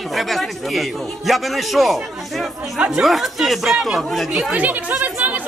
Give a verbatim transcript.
Привезти в Київ. Я би не йшов. Ах ти, браток, блядь.